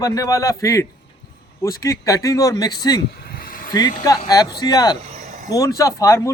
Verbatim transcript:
बनने वाला फीड, उसकी कटिंग और मिक्सिंग, फीड का एफ सी आर, कौन सा फार्मूला